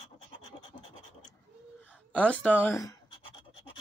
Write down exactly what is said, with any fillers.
A star.